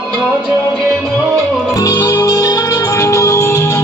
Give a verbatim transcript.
(no speech)